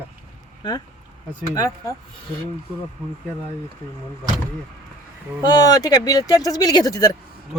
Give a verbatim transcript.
Ha? Ashwin तुला phone केला येतोय म्हणून भारी हो ठीक आहे बिल त्यांचंच बिल घेत होती तर